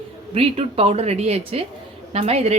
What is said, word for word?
Beetroot powder ready ஆயிடுச்சு. நம்ம இது